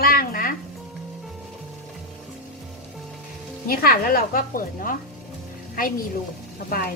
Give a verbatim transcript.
ล่างนะนี่ค่ะแล้วเราก็เปิดเนาะให้มีรูระบาย